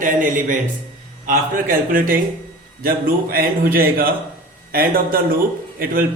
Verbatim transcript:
Ten elements. After calculating, जब loop and हो जाएगा, end of the loop it will